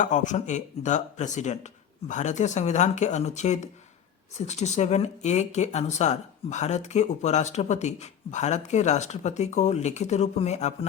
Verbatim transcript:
Option A the president. भारतीय संविधान के अनुच्छेद सड़सठ ए के अनुसार भारत के उपराष्ट्रपति भारत के राष्ट्रपति को लिखित रूप में अपना